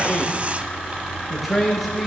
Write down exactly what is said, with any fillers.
eight. The train speed